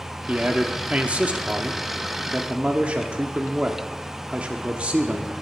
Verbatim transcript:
He added, I insist upon it, that the mother shall treat them well. I shall go to see them.